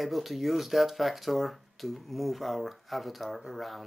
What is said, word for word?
able to use that vector to move our avatar around.